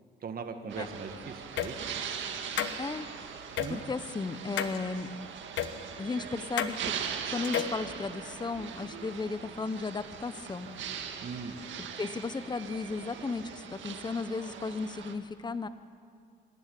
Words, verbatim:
Tornava a conversa mais difícil? É, porque assim, é, a gente percebe que quando a gente fala de tradução, a gente deveria estar falando de adaptação. Hum. Porque se você traduz exatamente o que você está pensando, às vezes pode não significar nada.